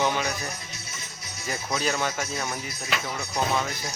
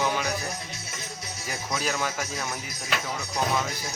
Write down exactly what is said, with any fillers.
મળે છે, જે ખોડિયાર માતાજીના મંદિર તરીકે ઓળખવામાં આવે છે।